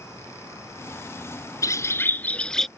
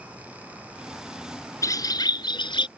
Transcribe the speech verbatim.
(no speech)